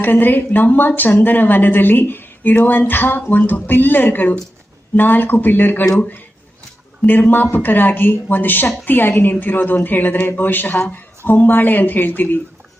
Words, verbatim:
ಯಾಕಂದ್ರೆ ನಮ್ಮ ಚಂದನವನದಲ್ಲಿ ಇರುವಂತಹ ಒಂದು ಪಿಲ್ಲರ್ಗಳು, ನಾಲ್ಕು ಪಿಲ್ಲರ್ಗಳು ನಿರ್ಮಾಪಕರಾಗಿ ಒಂದು ಶಕ್ತಿಯಾಗಿ ನಿಂತಿರೋದು ಅಂತ ಹೇಳಿದ್ರೆ ಬಹುಶಃ ಹೊಂಬಾಳೆ ಅಂತ ಹೇಳ್ತೀವಿ.